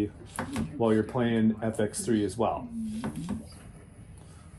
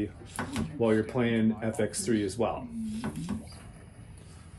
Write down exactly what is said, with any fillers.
while you're playing F X three as well.